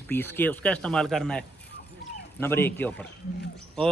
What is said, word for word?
Piece के उसका इस्तेमाल करना है नंबर एक के ऊपर। और